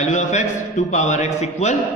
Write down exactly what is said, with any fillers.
value of x, two power x equal